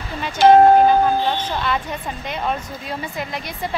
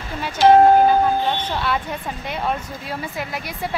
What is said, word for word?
तो मैं channel Medina Khan blog. सो आज है संडे और ज़ूडियो में सेल लगी। इससे